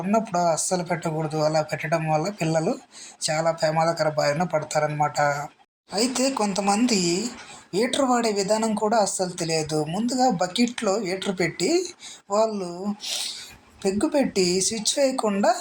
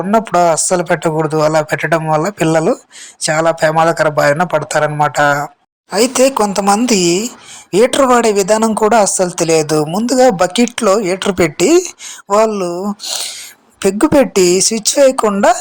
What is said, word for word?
ఉన్నప్పుడు అస్సలు పెట్టకూడదు. అలా పెట్టడం వల్ల పిల్లలు చాలా ప్రమాదకర బారిన పడతారనమాట. అయితే కొంతమంది హీటర్ వాడే విధానం కూడా అస్సలు తెలియదు. ముందుగా బకెట్లో హీటర్ పెట్టి వాళ్ళు పెగ్గు పెట్టి స్విచ్ వేయకుండా